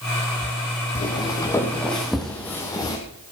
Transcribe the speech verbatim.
(no speech)